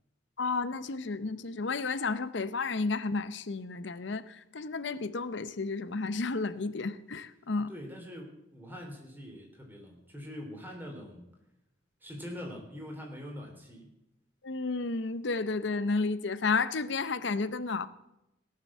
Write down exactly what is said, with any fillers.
哦，那确实，那确实，我以为想说北方人应该还蛮适应的感觉，但是那边比东北其实什么还是要冷一点。嗯，对，但是武汉其实也特别冷，就是武汉的冷是真的冷，因为它没有暖气。嗯，对对对，能理解。反而这边还感觉更暖